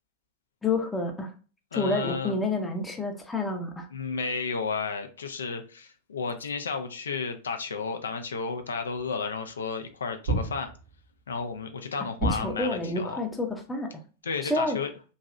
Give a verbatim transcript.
如何煮了你你嗯，那个难吃的菜了吗？没有哎，就是我今天下午去打球，打完球大家都饿了，然后说一块儿做个饭，然后我们我去大打完统华买了球饿了，一块条，做个饭，对，就这要打球，